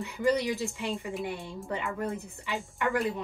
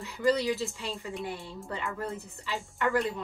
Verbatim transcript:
Really, you're just paying for the name, but I really just, I, I really want